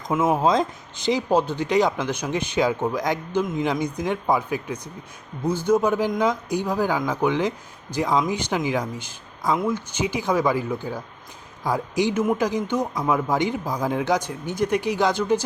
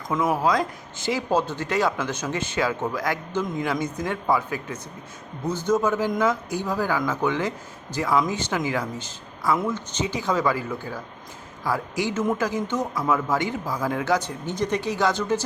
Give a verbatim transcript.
এখনও হয় সেই পদ্ধতিটাই আপনাদের সঙ্গে শেয়ার করব। একদম নিরামিষ দিনের পারফেক্ট রেসিপি, বুঝতেও পারবেন না এইভাবে রান্না করলে যে আমিষ না নিরামিষ, আঙুল চেটে খাবে বাড়ির লোকেরা। আর এই ডুমুরটা কিন্তু আমার বাড়ির বাগানের গাছে নিজে থেকেই গাছ উঠেছে।